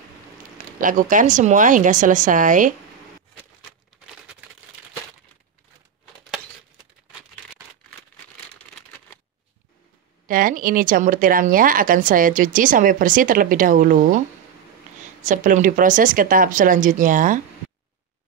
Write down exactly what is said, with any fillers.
Lakukan semua hingga selesai. Dan ini jamur tiramnya akan saya cuci sampai bersih terlebih dahulu sebelum diproses ke tahap selanjutnya.